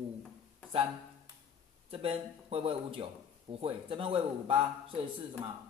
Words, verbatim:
五三，这边会不会五九？不会，这边会五八，所以是什么？